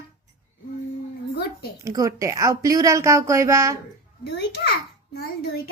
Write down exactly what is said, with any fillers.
गोटे गोटे आ प्लुराल का कहबा दुईटा नल दुईटा